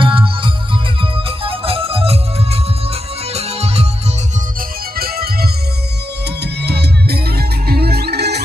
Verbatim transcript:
(no speech)